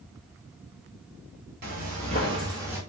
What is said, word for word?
(no speech)